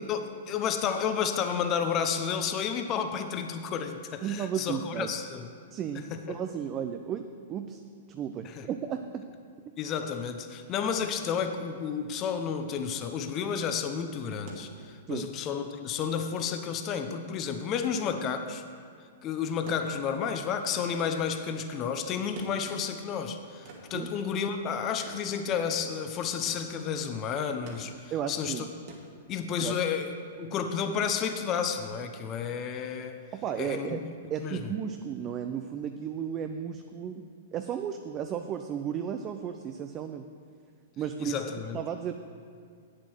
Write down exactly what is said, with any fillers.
Eu, eu, bastava, eu bastava mandar o braço dele, só eu e para o pai trinta ou quarenta. Só com o braço dele. Sim, estava assim, olha, ui, ups, desculpem. Exatamente. Não, mas a questão é que o pessoal não tem noção. Os gorilas já são muito grandes, mas o pessoal não tem noção da força que eles têm. Porque, por exemplo, mesmo os macacos, que os macacos normais, vá, que são animais mais pequenos que nós, têm muito mais força que nós. Portanto, um gorila, acho que dizem que tem a força de cerca de dez humanos. Eu acho que estou... E depois é, o corpo dele parece feito de aço, não é? Aquilo é... Opa, é, é, é, é tudo músculo, não é? No fundo aquilo é músculo... É só músculo, é só força. O gorila é só força, essencialmente. Mas por Exatamente. Isso, estava a dizer,